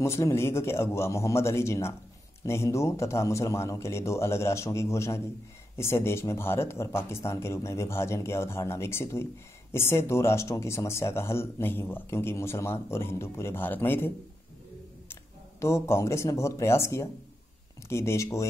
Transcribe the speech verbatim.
मुस्लिम league के अगुआ मोहम्मद अली जिन्ना ने हिंदुओं तथा मुसलमानों के लिए दो अलग राष्ट्रों की घोषणा की। इससे देश में भारत और पाकिस्तान के रूप में विभाजन की अवधारणा विकसित हुई। इससे दो राष्ट्रों की समस्या का हल नहीं हुआ, क्योंकि मुसलमान और हिंदू पूरे भारत में ही थे। तो कांग्रेस ने बहुत प्रयास किया कि देश को